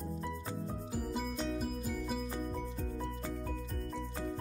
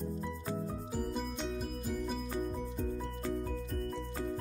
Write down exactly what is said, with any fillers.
(no speech)